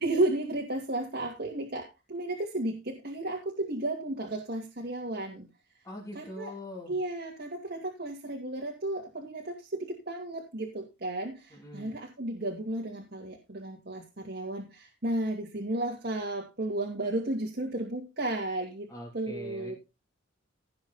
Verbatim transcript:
Di universitas swasta aku ini Kak, peminatnya sedikit, akhirnya aku tuh digabung Kak, ke kelas karyawan. Oh gitu. Karena iya, karena ternyata kelas regulernya tuh peminatnya tuh sedikit banget gitu kan. Mhm. Akhirnya aku digabunglah dengan kalya dengan kelas karyawan. Nah di sinilah Kak, peluang baru tuh justru terbuka gitu. Oke.